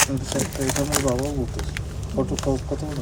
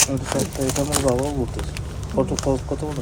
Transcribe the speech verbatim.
এটা আমার বাবা বলতেছে ফটো কত বড়